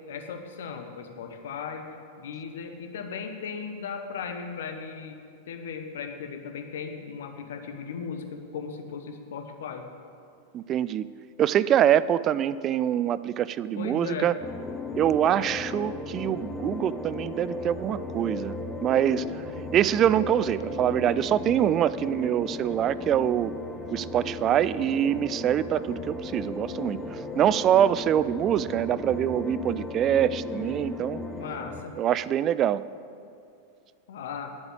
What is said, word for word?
essa opção, o Spotify, Deezer, e também tem da Prime, Prime T V. Prime T V também tem um aplicativo de música, como se fosse Spotify. Entendi. Eu sei que a Apple também tem um aplicativo de pois música. É. Eu acho que o Google também deve ter alguma coisa, mas esses eu nunca usei, para falar a verdade. Eu só tenho um aqui no meu celular, que é o, o Spotify, e me serve para tudo que eu preciso. Eu gosto muito. Não só você ouve música, né? Dá para ver ouvir podcast também, então Massa. Eu acho bem legal. Ah,